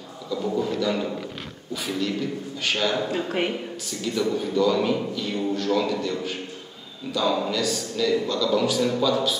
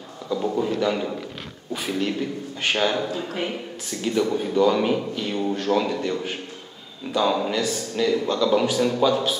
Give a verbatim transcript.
acabou convidando o Felipe, a Chara, okay. De seguida convidou-me e o João de Deus. Então, nesse, nesse, acabamos sendo quatro pessoas.